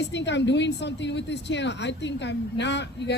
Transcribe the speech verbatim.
I think I'm doing something with this channel. I think I'm not. You guys